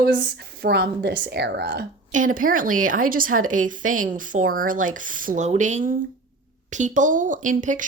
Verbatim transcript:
from this era. And apparently I just had a thing for like floating people in pictures.